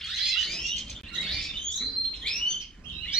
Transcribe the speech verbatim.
(no speech)